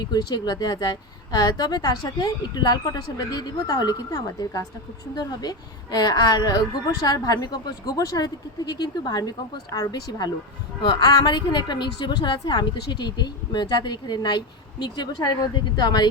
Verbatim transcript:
করে সেগুলো দেওয়া যায়। তবে তার সাথে একটু লাল পটাশ আমরা দিয়ে দিব, তাহলে কিন্তু আমাদের গাছটা খুব সুন্দর হবে। আর গোবর সার, ভার্মি কম্পোস্ট, গোবর সারের দিক থেকে কিন্তু ভার্মি কম্পোস্ট আরও বেশি ভালো। আর আমার এখানে একটা মিক্সড জৈব সার আছে, আমি তো সেটাই দিই, যাদের এখানে নাই। মিক্সড জৈব সারের মধ্যে কিন্তু আমার